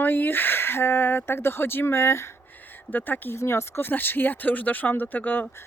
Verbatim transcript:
No i e, tak dochodzimy do takich wniosków, znaczy ja to już doszłam do tego